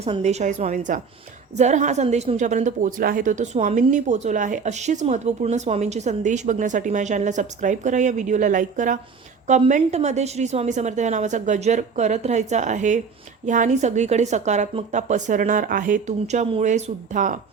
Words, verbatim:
संदेश आहे स्वामींचा. जर हा संदेश तुमच्यापर्यंत पोहोचला आहे तर तो स्वामींनी पोहोचवला आहे. अशीच महत्त्वपूर्ण स्वामींचे संदेश बघण्यासाठी माझ्या चॅनलला सबस्क्राईब करा, या व्हिडिओला लाईक करा, कमेंटमध्ये श्री स्वामी समर्थ या नावाचा गजर करत राहायचा आहे. ह्यानी सगळीकडे सकारात्मकता पसरणार आहे तुमच्यामुळे सुद्धा.